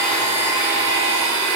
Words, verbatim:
(no speech)